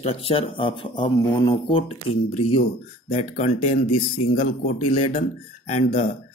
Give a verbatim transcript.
structure of a monocote embryo that contain the single cotyledon and the